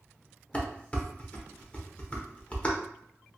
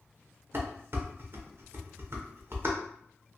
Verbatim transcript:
(no speech)